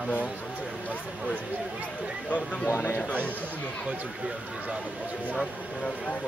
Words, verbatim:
Buone.